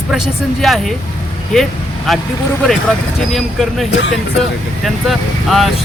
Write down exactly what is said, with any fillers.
प्रशासन जे आहे हे अगदी बरोबर आहे, ट्रॅफिकचे नियम करणं हे त्यांचं त्यांचं